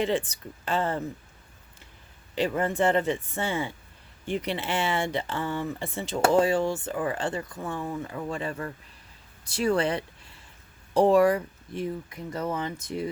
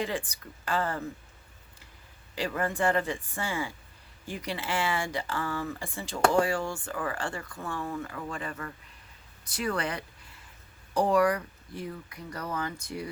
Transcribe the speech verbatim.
It's um, it runs out of its scent, you can add um, essential oils or other cologne or whatever to it, or you can go on to